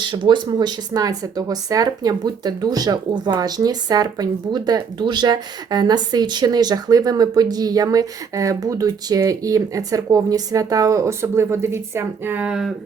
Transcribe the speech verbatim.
восьмого-шістнадцятого серпня будьте дуже уважні, серпень буде дуже насичений жахливими подіями, будуть і церковні свята, особливо дивіться